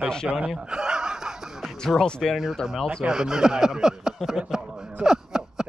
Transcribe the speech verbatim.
I shit on you? So we're all standing here with our mouths open looking at them.